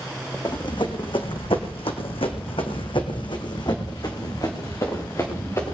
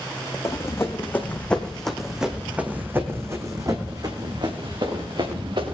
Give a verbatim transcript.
(no speech)